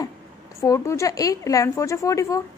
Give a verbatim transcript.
Four to जा eight, eleven four जा forty four.